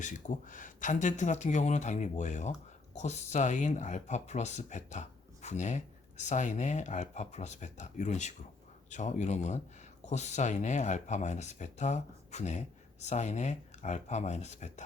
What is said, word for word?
수 있고, 탄젠트 같은 경우는 당연히 뭐예요? 코사인 알파 플러스 베타 분의 사인의 알파 플러스 베타, 이런 식으로. 그렇죠? 이놈은 코사인의 알파 마이너스 베타 분의 사인의 알파 마이너스 베타,